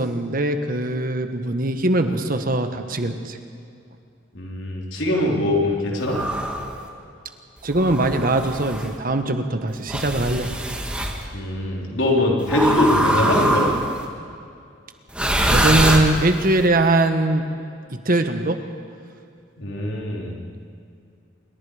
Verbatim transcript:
었는데 그 부분이 힘을 못 써서 다치게 됐지. 음, 지금은 뭐 괜찮아? 지금은 많이 나아져서 이제 다음 주부터 다시 시작을 하려고. 음, 너 뭐 대도 또 하는 거야? 저는 일주일에 한 이틀 정도? 음.